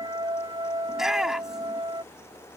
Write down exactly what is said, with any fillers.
Ass!